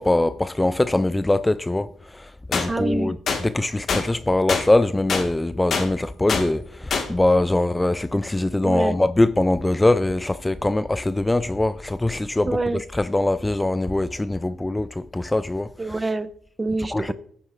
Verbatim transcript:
Pas- Parce qu'en fait, ça me vide la tête, tu vois. Et du Ah oui, coup, oui. dès que je suis stressé, je pars à la salle, je me mets, bah, je mets mes AirPods et bah, genre, euh, c'est comme si j'étais dans Ouais, ma bulle pendant deux heures et ça fait quand même assez de bien, tu vois. Surtout si tu as beaucoup de ouais, stress dans la vie, genre niveau études, niveau boulot, tout, tout ça, tu vois. ouais. Du Oui, je coup, c'est trouve.